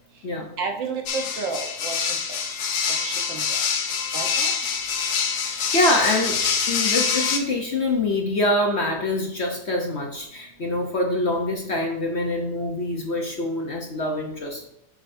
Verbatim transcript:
Yeah. Every little girl watches it, but she can draw. Right? Yeah, and representation in media matters just as much. You know, for the longest time, women in movies were shown as love interests,